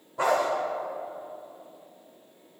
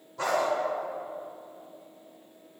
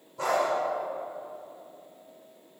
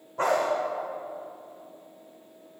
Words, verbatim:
(no speech)